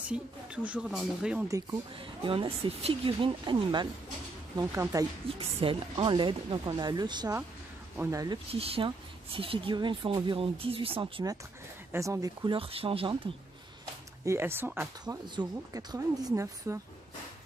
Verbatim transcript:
Ici, toujours dans le rayon déco, et on a ces figurines animales, donc en taille X L, en L E D. Donc on a le chat, on a le petit chien. Ces figurines font environ dix-huit centimètres. Elles ont des couleurs changeantes et elles sont à trois euros quatre-vingt-dix-neuf.